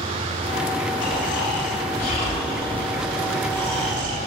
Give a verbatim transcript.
(no speech)